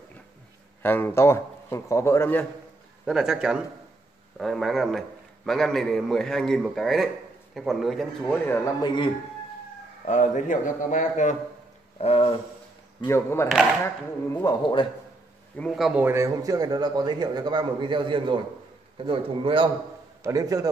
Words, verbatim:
Hàng to, không khó vỡ lắm nhé, rất là chắc chắn. Đấy, má ngăn này, má ngăn này thì mười hai nghìn một cái đấy. Thế còn lưới chắn chúa thì là năm mươi nghìn. À, giới thiệu cho các bác uh, nhiều cái mặt hàng khác, ví dụ như mũ bảo hộ này, cái mũ cao bồi này hôm trước này nó đã có giới thiệu cho các bác một video riêng rồi. Thế rồi thùng nuôi ong, và đêm trước